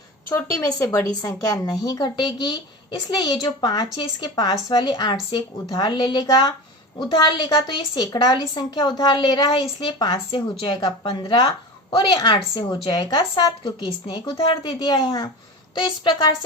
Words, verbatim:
छोटी में से बड़ी संख्या नहीं घटेगी, इसलिए ये जो पाँच है इसके पास वाले आठ से एक उधार ले लेगा। उधार लेगा तो ये सैकड़ा वाली संख्या उधार ले रहा है, इसलिए पाँच से हो जाएगा पंद्रह और ये आठ से हो जाएगा सात, क्योंकि इसने एक उधार दे दिया यहाँ। तो इस प्रकार से